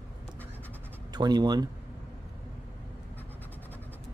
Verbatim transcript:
twenty-one,